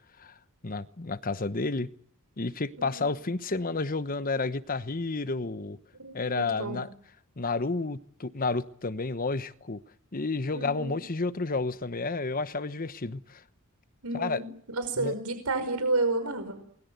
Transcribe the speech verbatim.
na, na casa dele e fi- passava o Uhum. fim de semana jogando. Era Guitar Hero, era Na- Oh. Naruto, Naruto também, lógico, e jogava um monte Uhum. de outros jogos também. É, eu achava divertido. Cara, Uhum. Nossa, no- Guitar Hero eu amava.